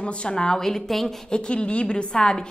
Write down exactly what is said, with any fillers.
emocional, ele tem equilíbrio, sabe?